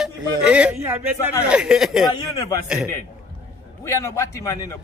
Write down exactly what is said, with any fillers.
Yeah, better. You never say then. We are not Batman, you know.